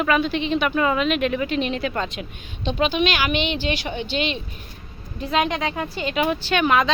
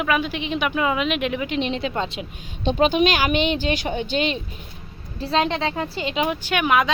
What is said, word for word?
প্রান্ত থেকে কিন্তু আপনারা অনলাইনে ডেলিভারি নিয়ে নিতে পারছেন। তো প্রথমে আমি যে যে ডিজাইনটা দেখাচ্ছি এটা হচ্ছে মাদার